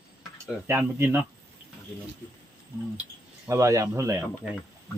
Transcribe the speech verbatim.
จานมากินเนาะกินอืมระบายยำเท่าไหร่ไง